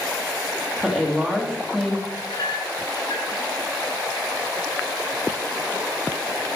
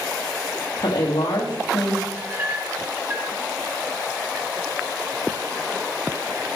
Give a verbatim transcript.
Cut a large piece